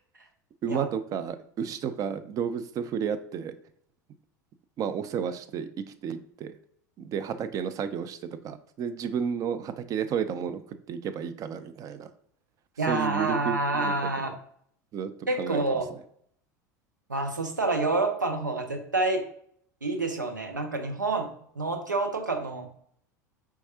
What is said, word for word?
馬いや、とか牛とか動物と触れ合って、まあ、お世話して生きていって、で畑の作業してとかで自分の畑で採れたものを食っていけばいいかなみたいな、いそういう魅力的なことをやずっとー、結考えてますね。構、まあそしたらヨーロッパの方が絶対いいでしょうね。なんか日本、農協とかの